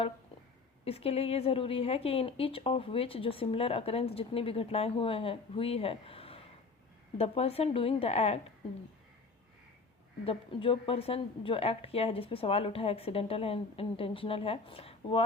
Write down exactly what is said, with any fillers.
और इसके लिए ये ज़रूरी है कि इन ईच ऑफ विच जो सिमिलर अकरेंस जितनी भी घटनाएं हुए हैं हुई है the person doing the act the जो पर्सन जो एक्ट किया है जिस पे सवाल उठा है एक्सीडेंटल है इंटेंशनल है वो